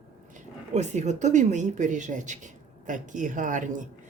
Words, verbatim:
Ось і готові мої пиріжечки. Такі гарні.